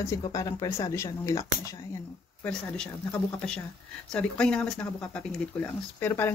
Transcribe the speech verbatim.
Pansin ko parang pwersado siya nung nilak na siya. Yan o. Pwersado siya. Nakabuka pa siya. Sabi ko, kanina nga mas nakabuka pa, pinilit ko lang. Pero parang